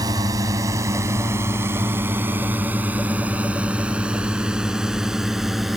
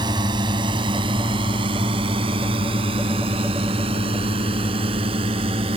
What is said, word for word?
(no speech)